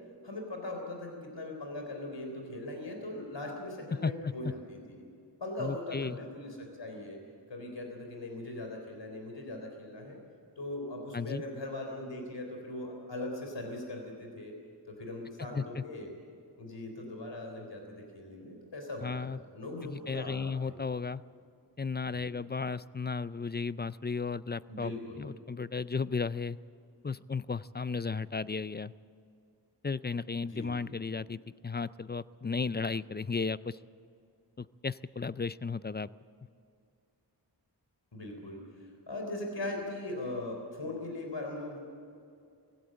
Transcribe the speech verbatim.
हमें पता होता था कि कितना भी पंगा कर लो गेम तो खेलना ही है, तो लास्ट में सेटलमेंट हो जाती थी। पंगा होता ओके। था बिल्कुल सच्चाई है। कभी कहता था कि नहीं मुझे ज़्यादा खेलना है, नहीं मुझे ज़्यादा खेलना है। तो अब हाँ उसमें जी। अगर घर वालों ने देख लिया तो फिर वो अलग से सर्विस कर देते थे। तो फिर हम शांत होके जी, तो दोबारा लग जाते थे खेलने में, तो ऐसा होता हाँ, था। क्योंकि नोक-झोंक तो कहीं न कहीं आम है। होता होगा कि ना रहेगा बाँस, ना बजेगी बाँसुरी और लैपटॉप बिल्कुल, या कंप्यूटर जो भी रहे, बस उनको सामने से हटा दिया गया। फिर कहीं न कहीं जी। डिमांड करी जाती थी कि हाँ, चलो अब नई लड़ाई करेंगे या कुछ, तो कैसे कोलैबोरेशन होता था आपका? बिल्कुल। अ, जैसे क्या है कि अ, फ़ोन के लिए एक बार हम लोग